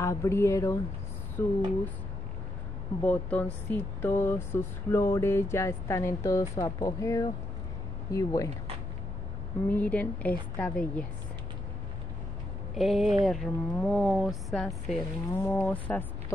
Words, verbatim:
abrieron sus botoncitos, sus flores ya están en todo su apogeo. Y bueno, miren esta belleza, hermosas, hermosas.